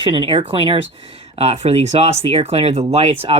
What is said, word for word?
and air cleaners uh, for the exhaust, the air cleaner, the lights,